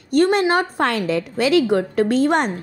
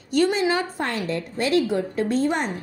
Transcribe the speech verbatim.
You may not find it very good to be one.